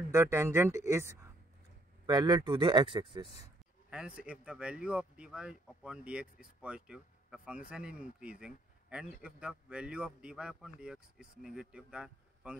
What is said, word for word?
the tangent is parallel to the x-axis. Hence, if the value of dy upon dx is positive, the function is increasing, and if the value of dy upon dx is negative, the function